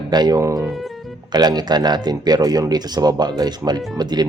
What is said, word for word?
na yung kalangitan natin, pero yung dito sa baba guys madilim